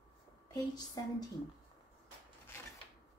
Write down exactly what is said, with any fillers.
Page seventeen.